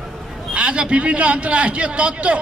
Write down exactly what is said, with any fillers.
आज विभिन्न अन्तर्राष्ट्रिय तत्त्व